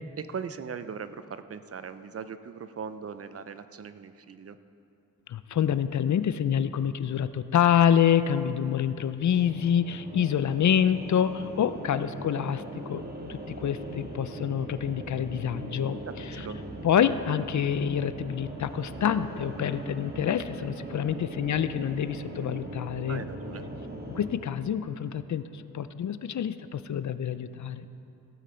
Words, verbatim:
E quali segnali dovrebbero far pensare a un disagio più profondo nella relazione con il figlio? Fondamentalmente segnali come chiusura totale, cambi d'umore improvvisi, isolamento o calo scolastico. Tutti questi possono proprio indicare disagio. Capisco. Poi anche irritabilità costante o perdita di interesse sono sicuramente segnali che non devi Hai sottovalutare. ragione. In questi casi un confronto attento e il supporto di uno specialista possono davvero aiutare.